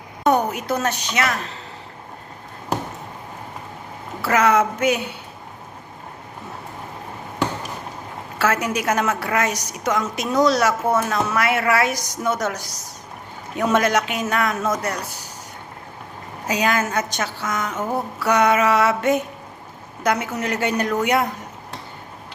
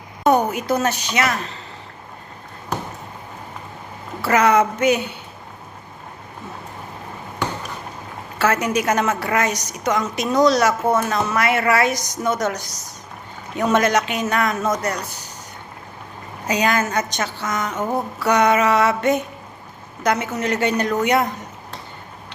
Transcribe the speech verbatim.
Oh, ito na siya. Grabe. Kahit hindi ka na mag-rice, ito ang tinula ko na may rice noodles. Yung malalaki na noodles. Ayan, at saka, oh, grabe. Dami kong nilagay na luya.